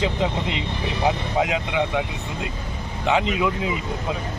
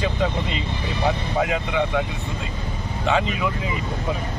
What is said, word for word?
చెప్తా కొద్ది పాదయాత్ర సహకరిస్తుంది. దాన్ని ఈరోజు నేను